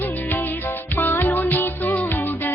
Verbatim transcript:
(no speech)